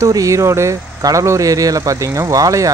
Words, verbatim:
திருப்பத்தூர் ஈரோடு கடலூர் ஏரியாவில் பார்த்தீங்கன்னா வாழை